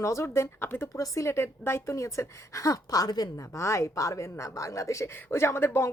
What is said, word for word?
নজর দেন, আপনি তো পুরো সিলেটের দায়িত্ব নিয়েছেন। পারবেন না ভাই, পারবেন না। বাংলাদেশে ওই যে আমাদের বঙ্গ